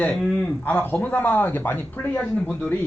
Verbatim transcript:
음. 아마 검은 사막 많이 플레이 하시는 분들이